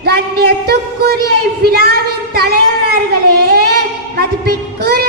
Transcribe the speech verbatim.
கண்ணியத்துக்குரிய விழாவின் தலைவர்களே, மதிப்பிற்குரிய